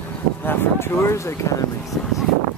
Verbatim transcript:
Now for tours, it kind of makes sense.